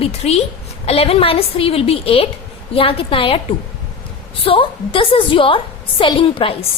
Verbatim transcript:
be three. eleven minus three will be eight. यहाँ कितना आया? two. So this is your selling price.